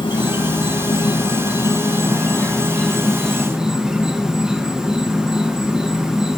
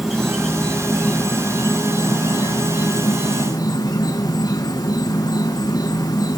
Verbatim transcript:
(no speech)